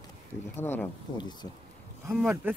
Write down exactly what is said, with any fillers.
여기 하나랑 또 어디 있어? 한 마리 뺐어.